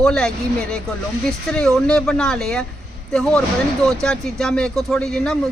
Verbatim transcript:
ਉਹ ਲੈ ਗਈ ਮੇਰੇ ਕੋਲੋਂ। ਬਿਸਤਰੇ ਉਹਨੇ ਬਣਾ ਲਏ ਆ ਤੇ ਹੋਰ ਪਤਾ ਨਹੀਂ ਦੋ ਚਾਰ ਚੀਜ਼ਾਂ ਮੇਰੇ ਕੋਲ ਥੋੜੀ ਜਿਹੀ ਨਾ